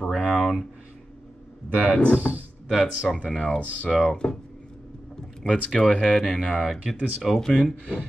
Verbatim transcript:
brown. That's that's something else. So let's go ahead and uh, get this open